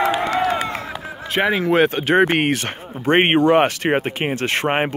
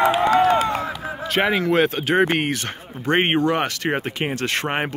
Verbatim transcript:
Chatting with Derby's Brady Rust here at the Kansas Shrine.